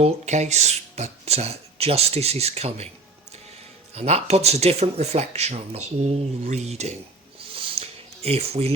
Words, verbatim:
court case, but uh, justice is coming. And that puts a different reflection on the whole reading. If we